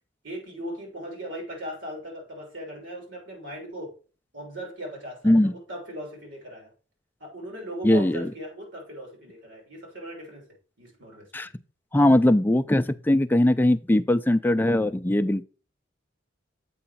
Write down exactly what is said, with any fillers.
एक योगी पहुँच गया भाई पचास साल तक तपस्या करने, उसने अपने माइंड को ऑब्जर्व किया पचास साल तक, वो तब फिलॉसफी लेकर आया। अब उन्होंने लोगों को ऑब्जर्व किया, वो तब फिलॉसफी लेकर आए। ये सबसे बड़ा डिफरेंस है ईस्ट में और वेस्ट में। हाँ मतलब वो कह सकते हैं कि कहीं ना कहीं पीपल सेंटर्ड है और ये बिल्कुल